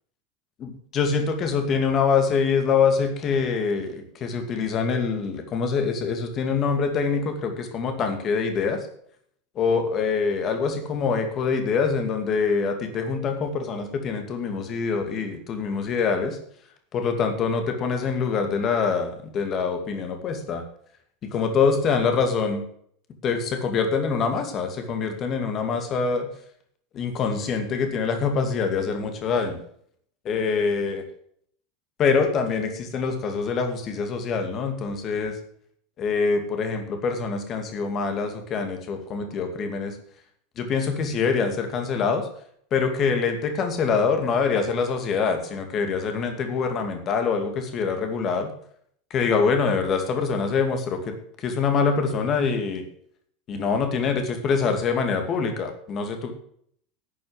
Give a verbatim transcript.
Yo siento que eso tiene una base y es la base que, que se utiliza en el, ¿cómo se, eso eso tiene un nombre técnico, creo que es como tanque de ideas o eh, algo así como eco de ideas, en donde a ti te juntan con personas que tienen tus mismos ideo- y tus mismos ideales, por lo tanto no te pones en lugar de la, de la opinión opuesta. Y como todos te dan la razón, te- se convierten en una masa, se convierten en una masa inconsciente que tiene la capacidad de hacer mucho daño. Eh, pero también existen los casos de la justicia social, ¿no? Entonces, eh, por ejemplo, personas que han sido malas o que han hecho, cometido crímenes, yo pienso que sí deberían ser cancelados, pero que el ente cancelador no debería ser la sociedad, sino que debería ser un ente gubernamental o algo que estuviera regulado, que diga, bueno, de verdad esta persona se demostró que, que es una mala persona y, y no, no tiene derecho a expresarse de manera pública. No sé tú.